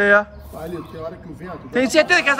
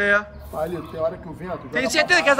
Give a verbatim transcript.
É. Tem certeza que essa